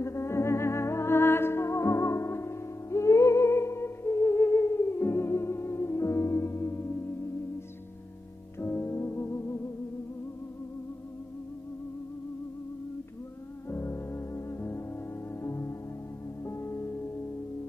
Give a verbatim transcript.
(no speech)